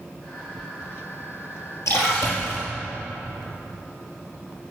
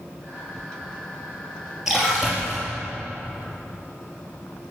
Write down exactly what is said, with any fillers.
(no speech)